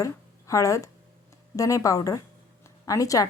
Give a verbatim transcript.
हळद, धने पावडर आणि चाट